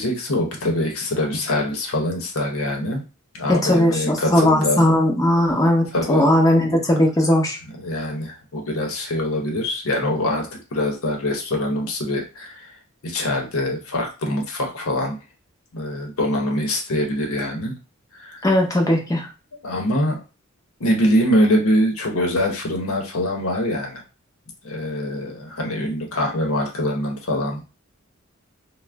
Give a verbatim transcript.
Diyecekse o bir tabii ekstra bir servis falan ister yani. E tabii şu A V M'nin katında. sabahtan, a evet, o Tabii. A V M'de tabii ki zor. Yani o biraz şey olabilir. Yani o artık biraz daha restoranımsı bir içeride farklı mutfak falan e, donanımı isteyebilir yani. Evet, tabii ki. Ama ne bileyim öyle bir çok özel fırınlar falan var yani. E, hani ünlü kahve markalarının falan